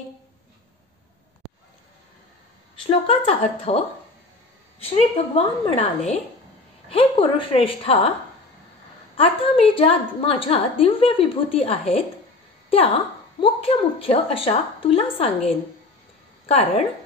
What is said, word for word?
श्लोकाचा अर्थ, श्री भगवान म्हणाले, हे कुरुश्रेष्ठा, आता मी ज्या माझ्या दिव्य विभूती आहेत त्या मुख्य मुख्य अशा तुला सांगेन, कारण